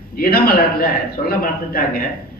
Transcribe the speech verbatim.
தினமலர்ல சொல்ல மறந்துட்டாங்க.